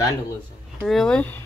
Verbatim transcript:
Vandalism. Really?